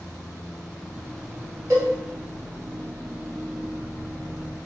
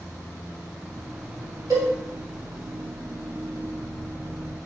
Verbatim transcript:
(no speech)